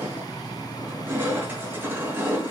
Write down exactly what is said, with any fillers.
(no speech)